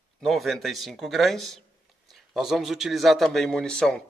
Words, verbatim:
noventa e cinco grains. Nós vamos utilizar também munição